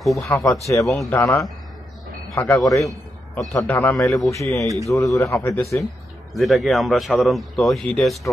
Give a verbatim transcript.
খুব হাঁপাচ্ছে এবং ডানা ফাঁকা করে অর্থাৎ ডানা মেলে বসিয়ে জোরে জোরে হাঁপাইতেছে, যেটাকে আমরা সাধারণত হিট স্ট্রোক